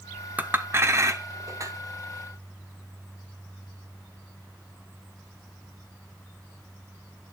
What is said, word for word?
(no speech)